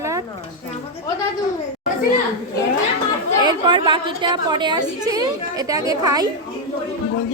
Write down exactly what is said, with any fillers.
এরপর বাকিটা পরে আসছে, এটাকে খাই।